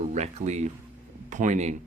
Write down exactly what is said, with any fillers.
directly pointing